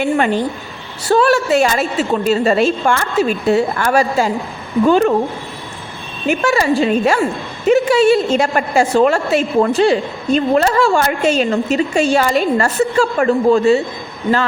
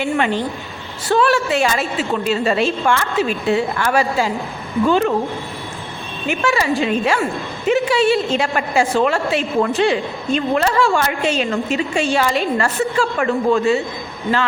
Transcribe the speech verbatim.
பெண்மணி சோளத்தை அரைத்து கொண்டிருந்ததை பார்த்துவிட்டு அவர் தன் குரு நிபரஞ்சனிடம், திருக்கையில் இடப்பட்ட சோளத்தை போன்று இவ்வுலக வாழ்க்கை என்னும் திருக்கையாலே நசுக்கப்படும் போது நான்